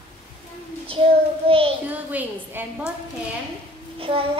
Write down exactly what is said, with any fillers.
Two wings. Two wings and both can fly.